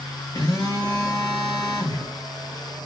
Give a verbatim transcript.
(no speech)